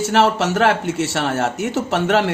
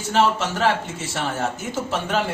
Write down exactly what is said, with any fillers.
बेचना और पंद्रह एप्लीकेशन आ जाती है तो पंद्रह